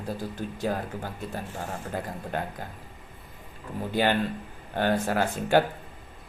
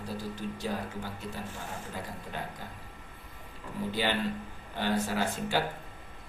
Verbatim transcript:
atau tujar, kebangkitan para pedagang-pedagang. Kemudian eh, secara singkat